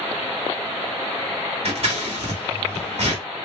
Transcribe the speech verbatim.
(no speech)